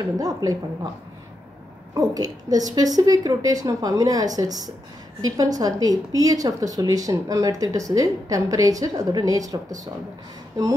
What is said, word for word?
வந்து அப்ளை பண்ணலாம். Okay, the specific rotation of amino acids depends on the pH of the solution. நம்ம எடுத்துக்கிட்டது temperature, அதோட nature of the solvent.